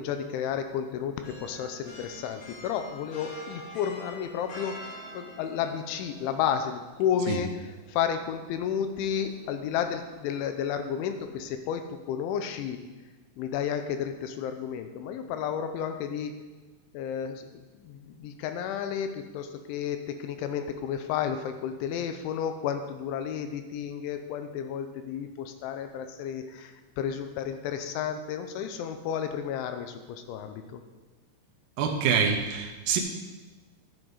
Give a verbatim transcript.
già di creare contenuti che possano essere interessanti, però volevo informarmi proprio l'A B C, la base di come sì. fare i contenuti, al di là del, del, dell'argomento, che se poi tu conosci mi dai anche dritte sull'argomento, ma io parlavo proprio anche di, eh, di canale, piuttosto che tecnicamente come fai, lo fai col telefono, quanto dura l'editing, quante volte devi postare per essere... per risultare interessante, non so, io sono un po' alle prime armi su questo ambito. Ok, sì.